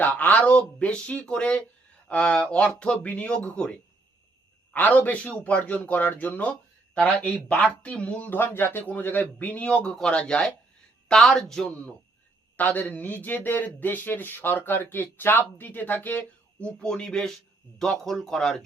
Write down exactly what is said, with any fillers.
একটা আরো বেশি করে অর্থ বিনিয়োগ করে আরো বেশি উপার্জন করার জন্য তারা এই বাড়তি মূলধন যাতে কোনো জায়গায় বিনিয়োগ করা যায় তার জন্য তাদের নিজেদের দেশের সরকারকে চাপ দিতে থাকে উপনিবেশ দখল করার